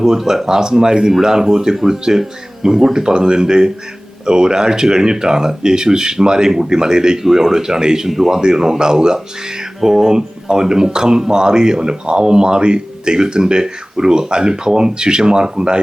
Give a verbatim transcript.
ആസന്നമായിരിക്കുന്ന വിടാനുഭവത്തെക്കുറിച്ച് മുൻകൂട്ടി പറഞ്ഞതിൻ്റെ ഒരാഴ്ച കഴിഞ്ഞിട്ടാണ് യേശു ശിഷ്യന്മാരെയും കൂട്ടി മലയിലേക്ക് പോയി. അവിടെ വെച്ചാണ് യേശു രൂപാന്തരീകരണം ഉണ്ടാവുക. അപ്പോൾ അവൻ്റെ മുഖം മാറി, അവൻ്റെ ഭാവം മാറി, ദൈവത്തിൻ്റെ ഒരു അനുഭവം ശിഷ്യന്മാർക്കുണ്ടായി.